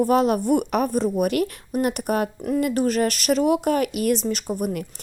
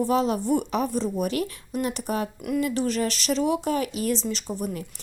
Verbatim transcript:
Бувала в Аврорі, вона така не дуже широка і з мішковини.